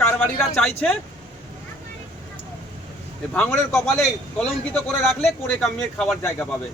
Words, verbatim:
কারবারিরা চাইছে ভাঙড়ের কপালে কলঙ্কিত করে রাখলে করে কামিয়ে খাওয়ার জায়গা পাবে।